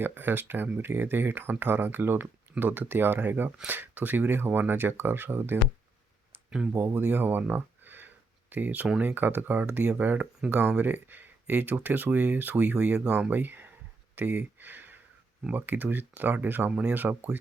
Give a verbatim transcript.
ਇਸ ਟਾਈਮ ਵੀਰੇ ਇਹਦੇ ਹੇਠਾਂ ਅਠਾਰਾਂ ਕਿਲੋ ਦੁੱਧ ਤਿਆਰ ਹੈਗਾ। ਤੁਸੀਂ ਵੀਰੇ ਹਵਾਨਾ ਚੈੱਕ ਕਰ ਸਕਦੇ ਹੋ, ਬਹੁਤ ਵਧੀਆ ਹਵਾਨਾ ਅਤੇ ਸੋਹਣੇ ਕੱਦ ਕਾਠ ਦੀ ਆ ਵੈੜ ਗਾਂ ਵੀਰੇ। ਇਹ ਚੌਥੇ ਸੂਏ ਸੂਈ ਹੋਈ ਹੈ ਗਾਂ ਬਾਈ, ਅਤੇ ਬਾਕੀ ਤੁਸੀਂ ਤੁਹਾਡੇ ਸਾਹਮਣੇ ਸਭ ਕੁਝ